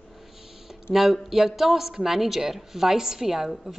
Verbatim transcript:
Nou, jou task manager wys vir jou